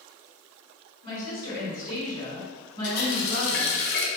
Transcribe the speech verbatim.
My sister Anastasia, my only brother,